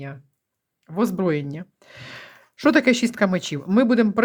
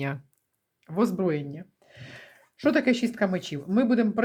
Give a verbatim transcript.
в озброєння. Що таке шістка мечів? Ми будемо